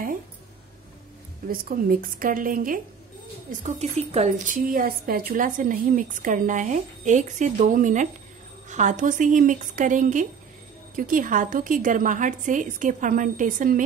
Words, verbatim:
है। अब इसको मिक्स कर लेंगे। इसको किसी कलछी या स्पैचुला से नहीं मिक्स करना है, एक से दो मिनट हाथों से ही मिक्स करेंगे, क्योंकि हाथों की गर्माहट से इसके फर्मेंटेशन में